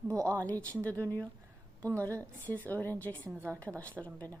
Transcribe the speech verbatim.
bu aile içinde dönüyor. Bunları siz öğreneceksiniz arkadaşlarım benim.